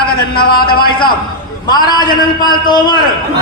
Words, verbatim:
धन्यवाद भाई साहब। महाराज अनंतपाल तोमर।